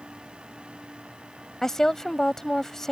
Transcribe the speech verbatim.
I sailed from Baltimore for Saint